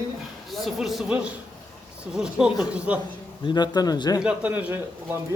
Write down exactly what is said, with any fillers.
sıfır sıfır sıfır on dokuzdan Milattan önce Milattan önce olan bir